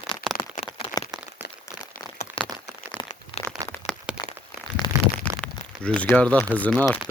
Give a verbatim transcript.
Rüzgar da hızını arttı.